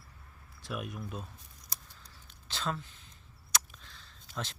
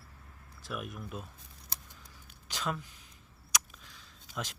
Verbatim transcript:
자, 이 정도. 참 아쉽다.